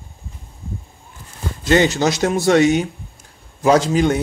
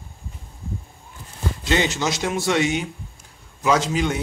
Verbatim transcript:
Gente, nós temos aí Vladimir